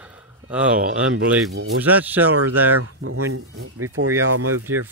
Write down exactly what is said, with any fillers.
Oh, unbelievable. Was that cellar there when before y'all moved here?